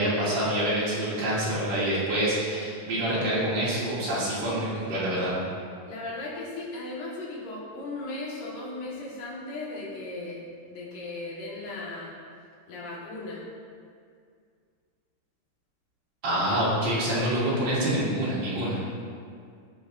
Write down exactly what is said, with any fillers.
había pasado, ya había vencido el cáncer, ¿verdad? Y después vino a recaer con eso, o sea, sí fue muy cruel, la verdad. La verdad que sí, además fue tipo un mes o dos meses antes de que de que den la la vacuna. Ah, okey, o sea, no logró ponerse ninguna, ninguna.